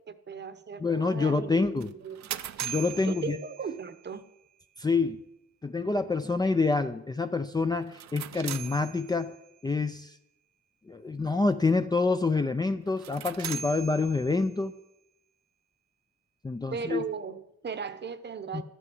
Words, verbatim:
que pueda hacer. Bueno, yo lo tengo. Yo lo tengo. Sí, te tengo la persona ideal. Esa persona es carismática, es... No, tiene todos sus elementos, ha participado en varios eventos. Entonces, pero, ¿será que tendrá